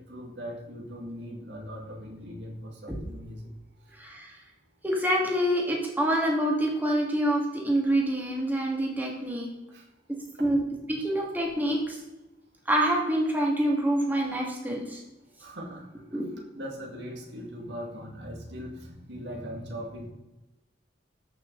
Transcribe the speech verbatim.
prove that you don't need a lot of ingredient for something amazing. Exactly, it's all about the quality of the ingredients and the technique. S- Speaking of techniques, I have been trying to improve my knife skills. That's a great skill to work on. I still feel like I'm chopping.